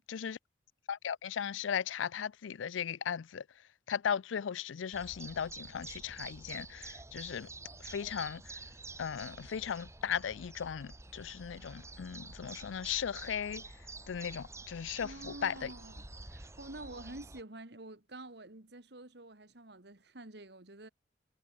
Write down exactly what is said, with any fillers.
就是表面上是来查他自己的这个案子，他到最后实际上是引导警方去查一件就是非常嗯、呃、非常大的一桩就是那种嗯怎么说呢涉黑的那种就是涉腐败的。哦，那我很喜欢，我刚我你在说的时候我还上网在看这个，我觉得